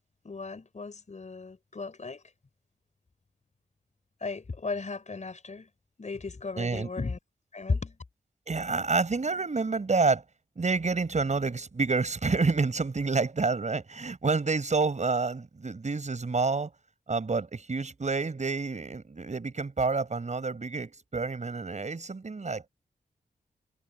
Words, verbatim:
What was the plot like? Like, what happened after they discovered they And were in experiment? yeah, I I think I remember that they're getting to another ex- bigger experiment, something like that, right? Once they solve uh, th- this small uh, but a huge place, they they become part of another bigger experiment, and it's something like